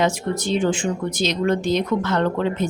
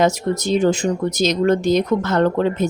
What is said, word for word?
পেঁয়াজ কুচি, রসুন কুচি এগুলো দিয়ে খুব ভালো করে ভেজে